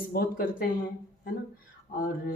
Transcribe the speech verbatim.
बहुत करते हैं, है ना। और